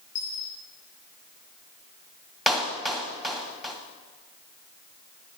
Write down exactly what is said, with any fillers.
(no speech)